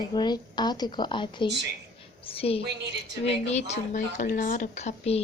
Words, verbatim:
I read article I think. C. We needed to, we make, need a to make a lot of copies.